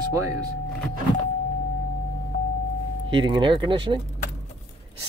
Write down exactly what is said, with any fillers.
displays. Heating and air conditioning.